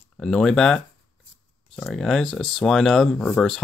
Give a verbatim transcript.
a Noibat, sorry guys, a Swinub, reverse